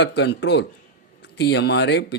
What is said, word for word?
control कि हमारे